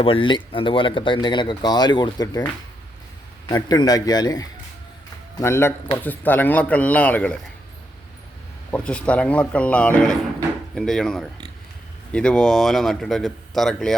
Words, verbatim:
വള്ളി അതുപോലൊക്കെ എന്തെങ്കിലുമൊക്കെ കാല് കൊടുത്തിട്ട് നട്ടുണ്ടാക്കിയാൽ നല്ല കുറച്ച് സ്ഥലങ്ങളൊക്കെ ഉള്ള ആളുകൾ കുറച്ച് സ്ഥലങ്ങളൊക്കെ ഉള്ള ആളുകൾ എന്ത് ചെയ്യണമെന്നറിയാം, ഇതുപോലെ നട്ടിട്ട് ഇത്ര ക്ലിയർ